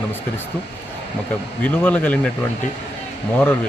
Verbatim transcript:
నమస్కరిస్తూ ఒక విలువలు కలిగినటువంటి మోరల్